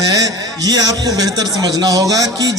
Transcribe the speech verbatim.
है, ये आपको बेहतर समझना होगा कि